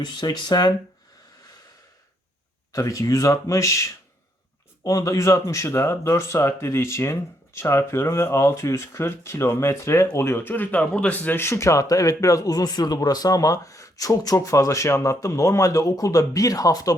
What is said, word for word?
yüz seksen. Tabii ki yüz altmış. Onu da yüz altmışı da dört saatleri için çarpıyorum ve altı yüz kırk kilometre oluyor. Çocuklar burada size şu kağıtta, evet biraz uzun sürdü burası ama çok çok fazla şey anlattım. Normalde okulda bir hafta